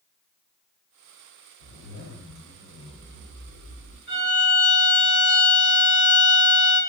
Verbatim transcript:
(no speech)